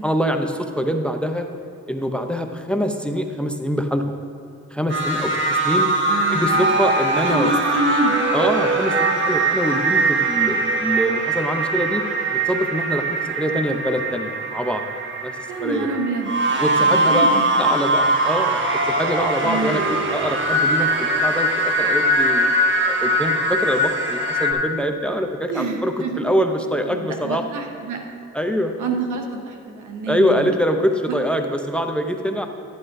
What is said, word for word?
سبحان الله يعني الصدفة جت بعدها إنه بعدها بخمس سنين خمس سنين بحالهم خمس سنين أو ست سنين تيجي الصدفة إن أنا آه خمس سنين كده إحنا والبنت اللي حصل معاها المشكلة دي بتصادف إن إحنا رايحين في سفرية تانية في بلد تانية مع بعض نفس السفرية واتصاحبنا بقى على بعض آه اتصاحبنا بقى على بعض وأنا كنت أقرب حد لينا في البتاع ده وفي الآخر قالت لي قلت لها فاكرة الموقف اللي حصل ما بيننا قالت لي اه انا فاكراك على فكرة كنت في الأول مش طايقاك بصراحة ايوه انت خلاص وضحت بقى ايوه قالت لي انا ما كنتش طايقاك بس بعد ما جيت هنا